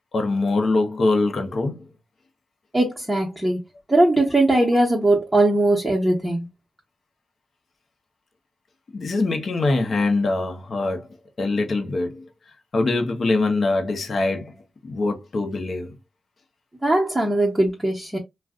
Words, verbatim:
or more local control? Exactly. There are different ideas about almost everything. This is making my hand uh, hurt a little bit. How do you people even uh, decide what to believe? That's another good question.